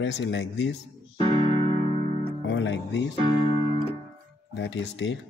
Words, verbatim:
Press it like this or like this. That is take.